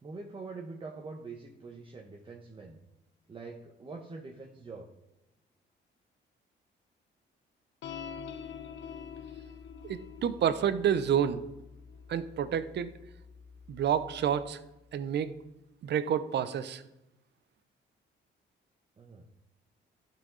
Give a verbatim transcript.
Moving forward, if we talk about basic position, defensemen, like what's the defense job? It, to perfect the zone and protect it, block shots and make breakout passes. Mhm.